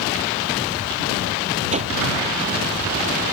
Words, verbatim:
(no speech)